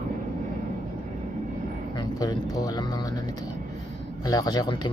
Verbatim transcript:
Ngayon ko rin po alam ang ano nito. Wala kasi akong